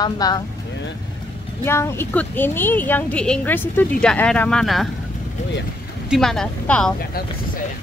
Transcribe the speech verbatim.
Lambang. Ya. Yang ikut ini yang di Inggris itu di daerah mana? Oh ya. Di mana? Tahu? Nggak tahu persis saya.